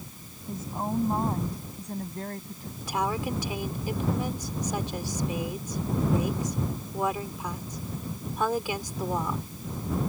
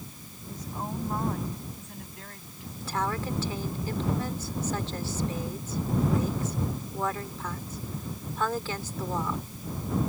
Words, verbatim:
His own mind is in a very particular... Tower contained implements such as spades, rakes, watering pots, hung against the wall.